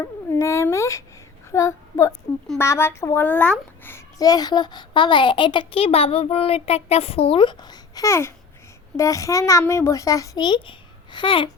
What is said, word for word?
নেমে হলো বাবাকে বললাম যে হলো বাবা এটা কি? বাবা বলল এটা একটা ফুল। হ্যাঁ দেখেন আমি বসে আছি। হ্যাঁ